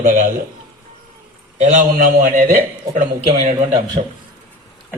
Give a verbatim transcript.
కూడా కాదు, ఎలా ఉన్నాము అనేది ఒక ముఖ్యమైనటువంటి అంశం.